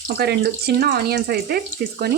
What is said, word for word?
ఒక రెండు చిన్న ఆనియన్స్ అయితే తీసుకొని